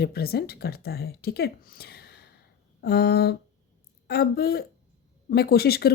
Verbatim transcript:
Represent करता है। ठीक है, अब मैं कोशिश करूँ